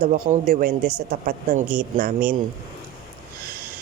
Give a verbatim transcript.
daw akong dewende sa tapat ng gate namin.